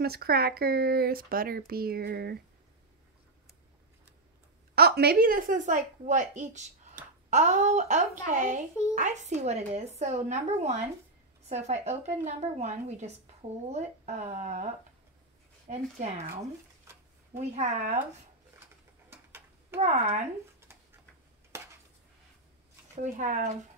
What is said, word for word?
Christmas crackers, butterbeer. Oh, maybe this is like what each... Oh, okay. I see what it is. So number one. So if I open number one, we just pull it up and down. We have Ron. So we have